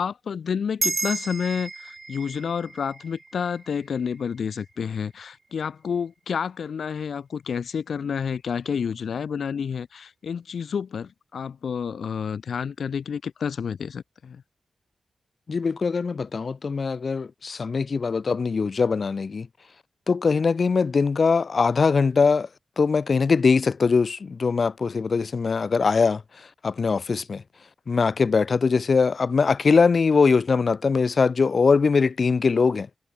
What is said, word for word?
आप दिन में कितना समय योजना और प्राथमिकता तय करने पर दे सकते हैं कि आपको क्या करना है, आपको कैसे करना है, क्या-क्या योजनाएँ बनानी है? इन चीज़ों पर आप अ, ध्यान करने के लिए कितना समय दे सकते हैं? जी, बिल्कुल, अगर मैं बताऊँ तो मैं अगर समय की बात बताऊँ अपनी योजना बनाने की, तो कहीं न कहीं मैं दिन का आधा घंटा तो मैं कहीं न कहीं दे ही सकता हूँ, जो स जो मैं आपको सही बताऊँ, जैसे मैं अगर आया अपने ऑफ़िस में, मैं आके बैठा तो जैसे अब मैं अकेला नहीं वो योजना बनाता, मेरे साथ जो और भी मेरी टीम के लोग हैं,